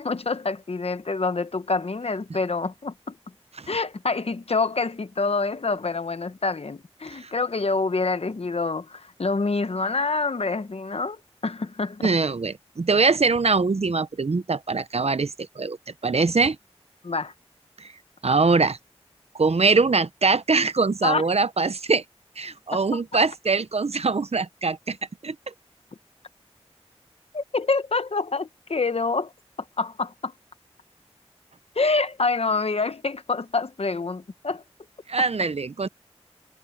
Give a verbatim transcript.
muchos accidentes donde tú camines, pero hay choques y todo eso, pero bueno, está bien. Creo que yo hubiera elegido lo mismo, no, hombre, ¿sí, no? Eh, bueno, te voy a hacer una última pregunta para acabar este juego, ¿te parece? Va. Ahora, ¿comer una caca con sabor a pastel o un pastel con sabor a caca? Asqueroso. Ay, no, mira qué cosas preguntas. Ándale, con